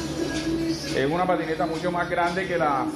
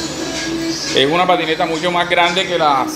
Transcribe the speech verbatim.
Es una patineta mucho más grande que la